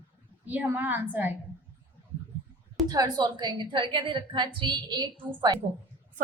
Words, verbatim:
ये हमारा आंसर आएगा। थर्ड सॉल्व करेंगे। थर्ड क्या दे रखा है, थ्री एट टू फाइव को